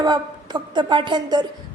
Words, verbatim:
फक्त पाठांतर